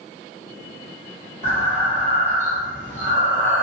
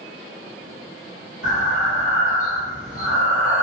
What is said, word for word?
(no speech)